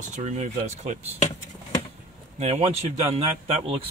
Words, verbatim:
to remove those clips. Now once you've done that, that will